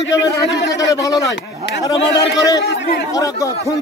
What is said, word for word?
ভালো নয়, ওরা মার্ডার করে, ওরা খুন